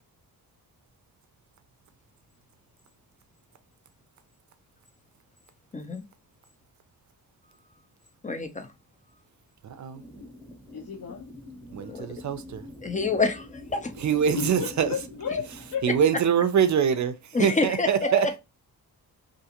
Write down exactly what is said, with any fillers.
Hmm. Where'd he go? Uh oh. Is he gone? Went to the toaster. He went. he went to the toaster. He went to the refrigerator.